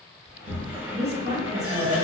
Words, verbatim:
This part is modern.